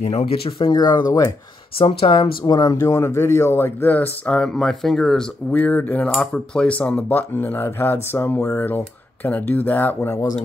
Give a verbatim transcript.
You know, get your finger out of the way. Sometimes when I'm doing a video like this, I, my finger is weird in an awkward place on the button, and I've had some where it'll kind of do that when I wasn't